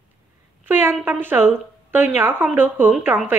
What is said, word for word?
Phi Anh tâm sự, từ nhỏ không được hưởng trọn vẹn